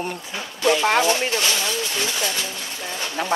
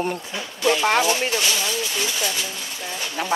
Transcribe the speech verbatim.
เบอร์ป้าผมมีแต่ผมหันศูนย์แปดหนึ่งแปด